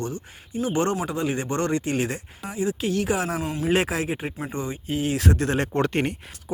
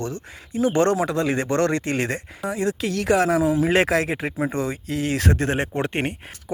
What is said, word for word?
ಬಹುದು. ಇನ್ನು ಬರೋ ಮಟ್ಟದಲ್ಲಿದೆ, ಬರೋ ರೀತಿಯಲ್ಲಿದೆ. ಇದಕ್ಕೆ ಈಗ ನಾನು ಮಿಳ್ಳೆಕಾಯಿಗೆ ಟ್ರೀಟ್ಮೆಂಟು ಈ ಸದ್ಯದಲ್ಲೇ ಕೊಡ್ತೀನಿ.